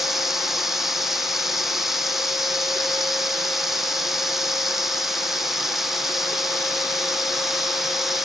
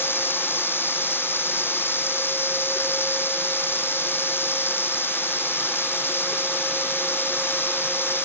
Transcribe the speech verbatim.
(no speech)